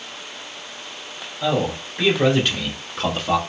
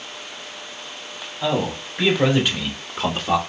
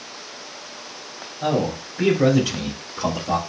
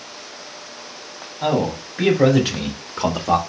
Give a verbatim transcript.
Oh, be a brother to me, called the fox.